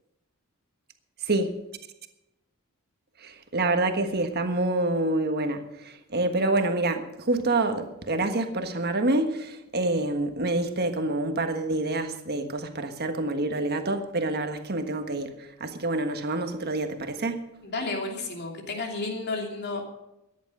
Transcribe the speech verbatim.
Sí, la verdad que sí, está muy buena. Eh, pero bueno, mira, justo gracias por llamarme. Eh, me diste como un par de ideas de cosas para hacer, como el libro del gato, pero la verdad es que me tengo que ir. Así que bueno, nos llamamos otro día, ¿te parece? Dale, buenísimo. Que tengas lindo, lindo